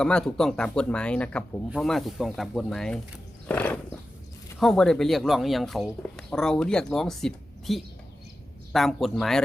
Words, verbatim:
ก็มาถูกต้องตามกฎหมายนะครับผมเพราะมาถูกต้องตามกฎหมายเฮาบ่ได้ไปเรียกร้องอีหยังเขาเราเรียกร้องสิทธิตามกฎหมาย